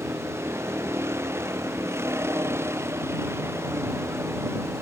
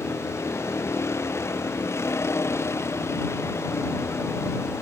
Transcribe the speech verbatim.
(no speech)